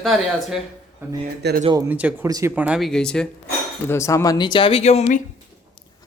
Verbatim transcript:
રહ્યા છે અને અત્યારે જો નીચે ખુરશી પણ આવી ગઈ છે, બધો સામાન નીચે આવી ગયો મમ્મી.